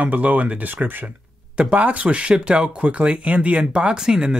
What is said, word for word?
down below in the description. The box was shipped out quickly, and the unboxing and the